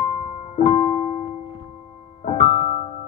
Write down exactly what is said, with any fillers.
(no speech)